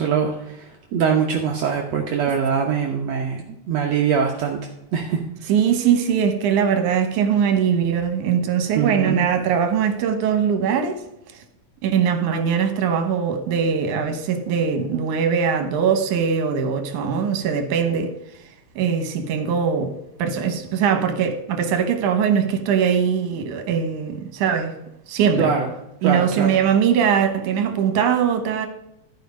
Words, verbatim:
Suelo dar muchos masajes porque la verdad me, me, me alivia bastante. Sí, sí, sí, es que la verdad es que es un alivio. Entonces, bueno, Ujú. nada, trabajo en estos dos lugares. En las mañanas trabajo de a veces de nueve a doce o de ocho a once, depende eh, si tengo personas, o sea, porque a pesar de que trabajo ahí, no es que estoy ahí, eh, ¿sabes? Siempre. Claro, Y claro, no, si me claro. llaman, mira, tienes apuntado, tal.